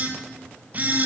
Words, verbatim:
(no speech)